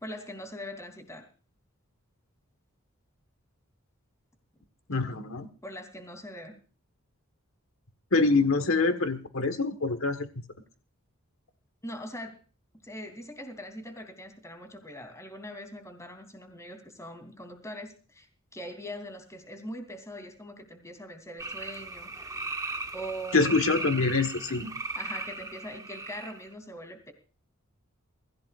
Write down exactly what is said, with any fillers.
por las que no se debe transitar. Ajá. Por las que no se debe. Pero ¿y no se debe por, por eso o por otras circunstancias? No, o sea, se dice que se transita, pero que tienes que tener mucho cuidado. Alguna vez me contaron hace unos amigos que son conductores que hay vías en las que es, es muy pesado y es como que te empieza a vencer el sueño. O... Yo he escuchado también esto, sí. Ajá, que te empieza, y que el carro mismo se vuelve pe...